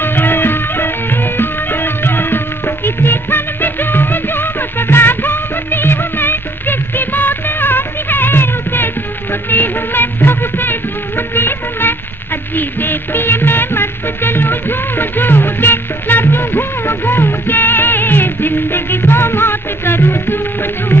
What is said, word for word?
जिंदगी को मौत करूं झूम झूम